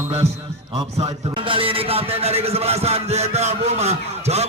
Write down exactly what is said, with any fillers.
offside. Kali ini kapten dari kesebelasan Jendra Buma.